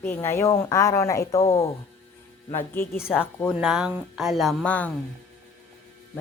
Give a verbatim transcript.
Ngayong araw na ito, maggigisa ako ng alamang.